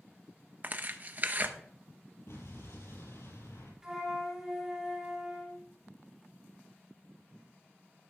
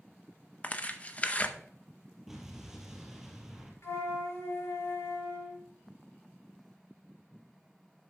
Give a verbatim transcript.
(no speech)